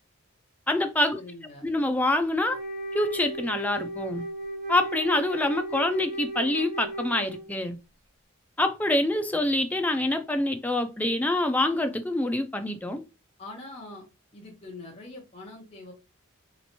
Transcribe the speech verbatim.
அந்த பகுதியில சரிங்க. வந்து நம்ம வாங்குனா ஃபியூச்சருக்கு நல்லாருக்கும். அப்படின்னு அதுவும் இல்லாம குழந்தைக்கு பள்ளியும் பக்கமா இருக்கு. அப்படின்னு சொல்லிட்டு நாங்க என்ன பண்ணிட்டோம் அப்படின்னா, வாங்குறதுக்கு முடிவு பண்ணிட்டோம். ஆனா, இதுக்கு நெறைய பணம் தேவ